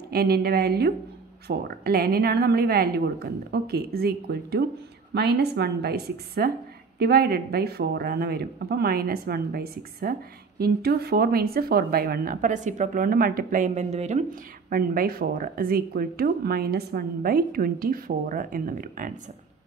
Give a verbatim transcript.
എന്നിൻ്റെ value four അല്ലേ, എന്നിനാണ് നമ്മൾ ഈ വാല്യൂ കൊടുക്കുന്നത്. Okay, is equal to minus one by six divided by four എന്ന് വരും. അപ്പോൾ minus one by six into four means four by one. അപ്പോൾ റെസിപ്രോക്കൽ കൊണ്ട് മൾട്ടിപ്ലൈ ചെയ്യുമ്പോൾ എന്ത് വരും? One by four is equal to minus one by twenty four എന്ന് വരും ആൻസർ.